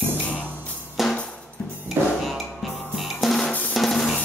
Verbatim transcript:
(no speech)